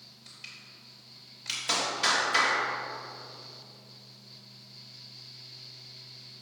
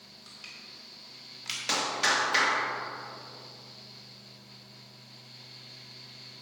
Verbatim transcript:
(no speech)